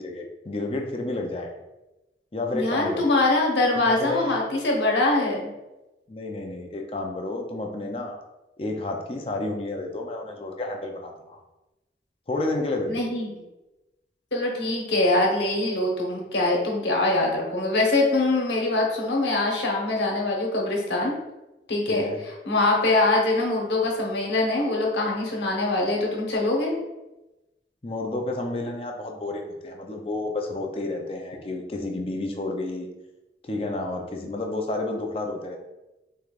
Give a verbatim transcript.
जगह गिरगिट फिर भी लग जाएगा, या फिर एक काम यार करो। तुम्हारा तुम दरवाजा अपने वो हाथी से बड़ा है। नहीं नहीं नहीं, एक काम करो तुम अपने ना, एक हाथ की सारी उंगलियां दे दो, मैं उन्हें जोड़ के हैंडल बना दूंगा। थोड़े दिन के लिए दे दो। नहीं, चलो ठीक है यार, ले ही लो। तुम क्या है, तुम क्या याद रखोगे वैसे। तुम मेरी बात सुनो, मैं आज शाम में जाने वाली हूँ कब्रिस्तान। ठीक है। ठीक है। वहां पे आज है ना मुर्दों का सम्मेलन है, वो लोग कहानी सुनाने वाले हैं, तो तुम चलोगे? मुर्दों के सम्मेलन यार बहुत बोरिंग होते हैं, मतलब वो बस रोते ही रहते हैं कि किसी की बीवी छोड़ गई, ठीक है ना, और किसी मतलब वो सारे बस दुखड़ा रोते रहते हैं।